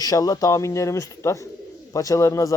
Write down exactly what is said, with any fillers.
İnşallah tahminlerimiz tutar. Paçalarına zaten